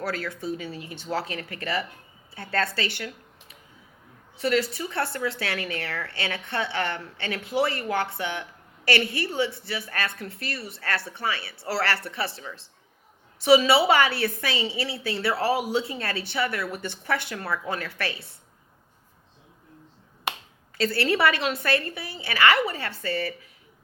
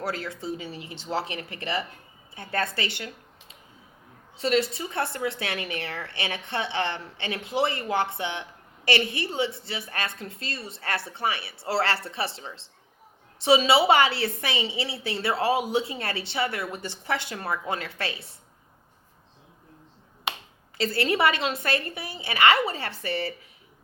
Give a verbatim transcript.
order your food and then you can just walk in and pick it up at that station. So there's two customers standing there, and a um, an employee walks up, and he looks just as confused as the clients or as the customers. So nobody is saying anything. They're all looking at each other with this question mark on their face. Is anybody going to say anything? And I would have said,